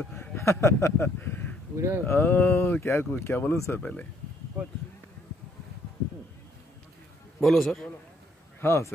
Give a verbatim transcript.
ओ, क्या क्या बोलूं सर पहले बोलो सर। हाँ सर।